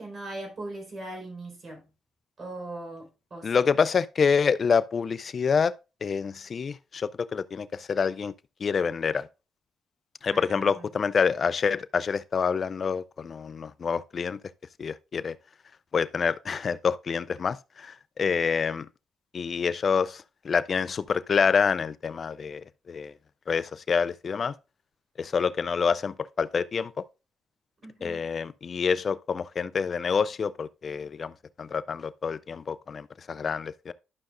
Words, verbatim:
que no haya publicidad al inicio, ¿o o Lo que sí? pasa es que la publicidad en sí, yo creo que lo tiene que hacer alguien que quiere vender algo. Eh, por ejemplo, Ah, justamente a ayer ayer estaba hablando con unos nuevos clientes que, si Dios quiere, voy a tener dos clientes más, em, y ellos la tienen súper clara en el tema de de redes sociales y demás, es solo que no lo hacen por falta de tiempo. ujú, Em, y ellos como gentes de negocio, porque, digamos, están tratando todo el tiempo con empresas grandes y demás,